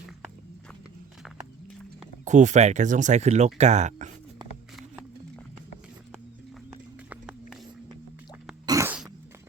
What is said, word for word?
คู่แฝดก็สงสัยขึ้นโลกา